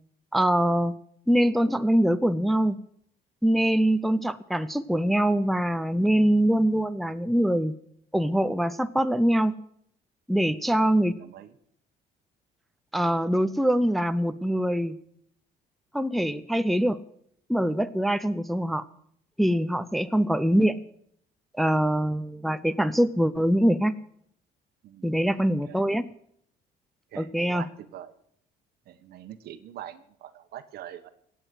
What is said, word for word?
Ờ, nên tôn trọng ranh giới của nhau, nên tôn trọng cảm xúc của nhau và nên luôn luôn là những người ủng hộ và support lẫn nhau để cho người đồng ý. ờ, đối phương là một người không thể thay thế được bởi bất cứ ai trong cuộc sống của họ thì họ sẽ không có ý niệm ờ, và cái cảm xúc với những người khác. Ừ, Thì đấy là quan điểm của ok, tôi á. ok, Ok quá không? tuyệt vời. Này, này nói chuyện với bạn gọi là quá trời rồi.